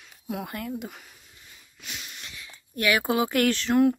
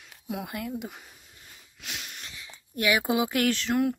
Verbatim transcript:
morrendo. E aí eu coloquei junto